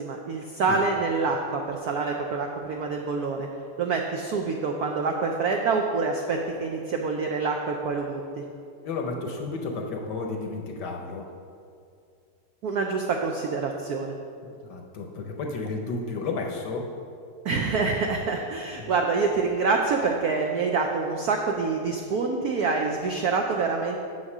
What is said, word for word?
il sale nell'acqua per salare proprio l'acqua prima del bollore. Lo metti subito quando l'acqua è fredda oppure aspetti che inizi a bollire l'acqua e poi lo butti? Io lo metto subito perché ho paura di dimenticarlo. Una giusta considerazione. Esatto, perché poi ti viene il dubbio. L'ho messo? Guarda, io ti ringrazio perché mi hai dato un sacco di, di spunti, hai sviscerato veramente